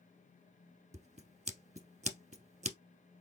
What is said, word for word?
(no speech)